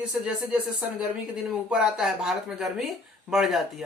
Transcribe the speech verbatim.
जैसे जैसे जैसे सन गर्मी के दिन में ऊपर आता है, भारत में गर्मी बढ़ जाती है।